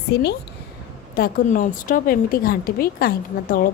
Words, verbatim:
ଆସିନି। ତାକୁ ନନଷ୍ଟପ୍ ଏମିତି ଘାଣ୍ଟିବି, କାହିଁକିନା ତଳ